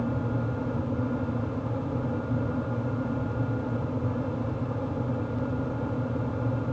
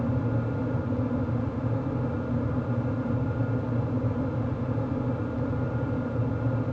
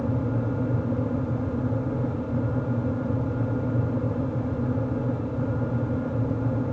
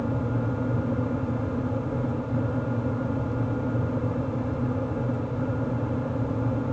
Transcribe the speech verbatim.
(no speech)